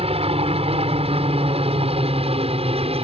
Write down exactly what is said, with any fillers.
(no speech)